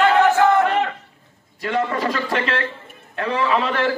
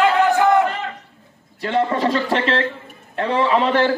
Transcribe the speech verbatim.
জেলা প্রশাসক থেকে এবং আমাদের